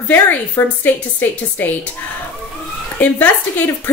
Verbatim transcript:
vary from state to state to state. Investigative